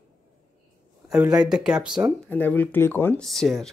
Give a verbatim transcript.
I will write the caption and I will click on share.